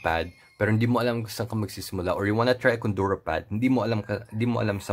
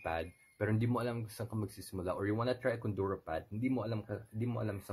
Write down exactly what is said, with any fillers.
pad pero hindi mo alam kung saan ka magsisimula, or you wanna try Kundura pad, hindi mo alam ka, hindi mo alam sa